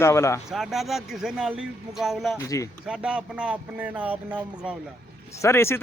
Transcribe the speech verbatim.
ਮੁਕਾਬਲਾ ਸਾਡਾ ਤਾਂ ਕਿਸੇ ਨਾਲ ਨਹੀਂ ਮੁਕਾਬਲਾ ਜੀ, ਸਾਡਾ ਆਪਣਾ ਆਪਣੇ ਨਾਲ ਆਪਣਾ ਮੁਕਾਬਲਾ ਸਰ। ਇਸੇ